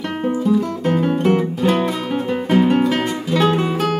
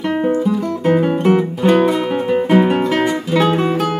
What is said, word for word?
(no speech)